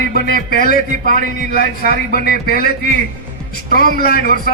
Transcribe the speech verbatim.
બને પહેલેથી પાણીની લાઈન સારી બને, પહેલેથી સ્ટ્રોંગ લાઈન વરસાદ